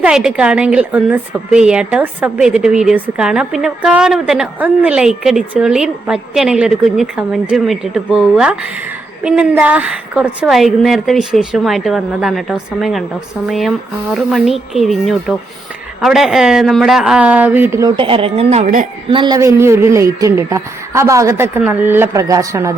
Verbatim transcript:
ഇതായിട്ട് കാണുമെങ്കിൽ ഒന്ന് സബ് ചെയ്യാട്ടോ. സബ് ചെയ്തിട്ട് വീഡിയോസ് കാണാം. പിന്നെ കാണുമ്പോൾ തന്നെ ഒന്ന് ലൈക്ക് അടിച്ചോളി, പറ്റുകയാണെങ്കിൽ ഒരു കുഞ്ഞ് കമൻറ്റും ഇട്ടിട്ട് പോവുക. പിന്നെന്താ, കുറച്ച് വൈകുന്നേരത്തെ വിശേഷവുമായിട്ട് വന്നതാണ് കേട്ടോ. സമയം കണ്ടോ, സമയം ആറു മണി കഴിഞ്ഞു കേട്ടോ. അവിടെ നമ്മുടെ വീട്ടിലോട്ട് ഇറങ്ങുന്ന അവിടെ നല്ല വലിയൊരു ലൈറ്റ് ഉണ്ട് കേട്ടോ. ആ ഭാഗത്തൊക്കെ നല്ല പ്രകാശമാണ്.